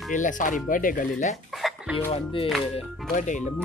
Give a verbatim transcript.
இல்லை sorry birthday girl இல்லை, இவன் வந்து பர்த்டே இல்லை